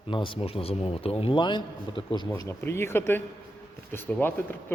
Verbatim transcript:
Нас можна замовити онлайн, або також можна приїхати, протестувати трактор.